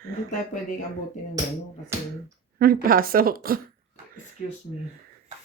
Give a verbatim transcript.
Hindi tayo pwedeng abutin ng gano'n kasi... Pasok. Excuse me.